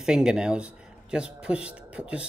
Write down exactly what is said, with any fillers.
fingernails, just push, put, just